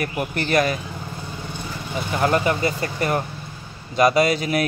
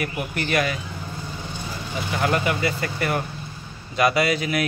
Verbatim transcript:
ये पोपीरिया है, उसका हालत आप देख सकते हो, ज़्यादा एज नहीं